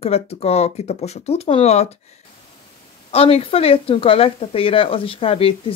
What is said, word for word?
követtük a kitaposott útvonalat. Amíg felértünk a legtetejére, az is kb.